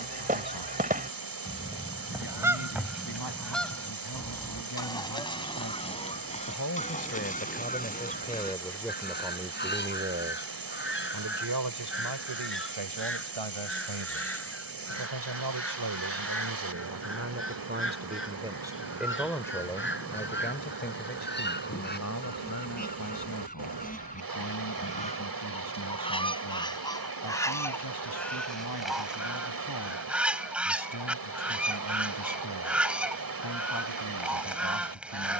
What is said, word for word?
The whole history of the Carboniferous period was written upon these gloomy walls, and a geologist might with ease trace all its diverse phases. The Professor nodded slowly and uneasily, like a man that declines to be convinced. Involuntarily, I began to think of its heat and the lava flowing out by its nozzle, and boiling and breaking through the small salmon air. Though seeming just as feeble-minded as the year before, and still expressing only despair, day by degrees of her vast accumulation